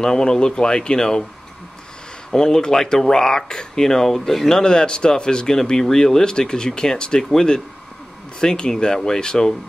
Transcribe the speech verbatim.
I want to look like, you know, I want to look like The Rock, you know. None of that stuff is going to be realistic because you can't stick with it thinking that way. So